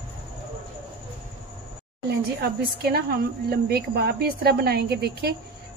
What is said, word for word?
जी अब इसके ना हम लंबे कबाब भी इस तरह बनाएंगे। देखिए